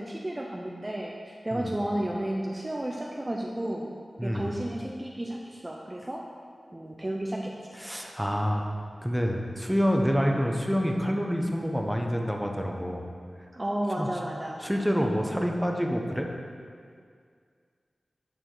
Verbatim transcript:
티비를 봤는데 내가 좋아하는 연예인도 수영을 시작해가지고 음. 관심이 생기기 시작했어. 그래서 음, 배우기 시작했지. 아, 근데 수영, 내가 알기로는 수영이 칼로리 소모가 많이 된다고 하더라고. 어, 서- 맞아, 시- 맞아. 실제로 뭐 살이 빠지고 그래?